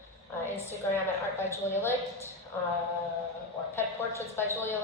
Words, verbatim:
uh, Instagram at Art by Julia Licht, uh, or Pet Portraits by Julia Licht.